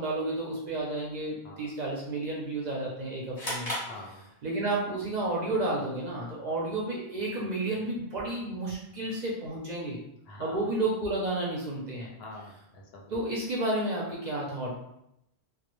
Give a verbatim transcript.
डालोगे तो उस पे आ जाएँगे हाँ। तीस चालीस मिलियन व्यूज़ आ जाते हैं एक हफ्ते में। हाँ। लेकिन आप उसी का ऑडियो डाल दोगे ना, तो ऑडियो पे एक मिलियन भी बड़ी मुश्किल से पहुँचेंगे और वो हाँ। भी लोग पूरा गाना नहीं सुनते हैं। हाँ, ऐसा तो होता है। इसके बारे में आपके क्या थॉट